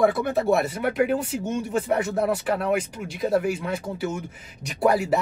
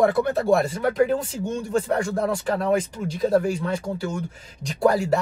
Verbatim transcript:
Agora, comenta agora, você não vai perder um segundo e você vai ajudar nosso canal a explodir cada vez mais conteúdo de qualidade.